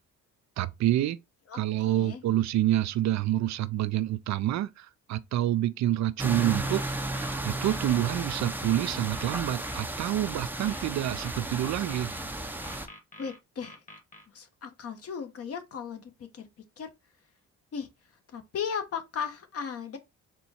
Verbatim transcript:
Tapi kalau Oke. polusinya sudah merusak bagian utama atau bikin racun menumpuk, itu tumbuhan bisa pulih sangat lambat atau bahkan tidak seperti dulu lagi. Wih deh, masuk akal juga ya kalau dipikir-pikir. Nih, tapi apakah ada